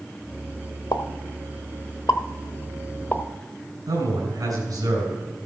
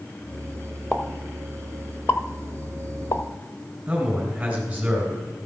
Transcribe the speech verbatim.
Someone has observed